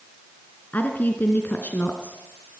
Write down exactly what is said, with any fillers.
Add a few thinly cut shallots.